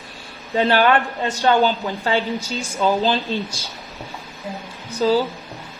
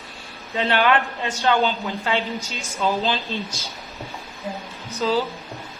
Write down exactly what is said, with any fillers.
Then I'll add extra one point five inches or one inch. So